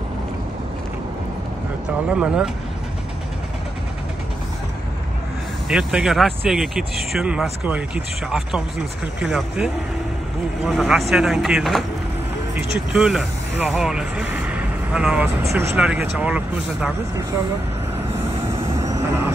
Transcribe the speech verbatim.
Tog'lar, mana ertaga Rossiyaga ketish uchun, Moskvaga ketish uchun avtobusimiz kirib kelyapti. Bu hozir Rossiyadan keldi. Ichi to'la, Xudo xolasa. Mana hozir tushirishlarigacha olib ko'rsatamiz inshaalloh.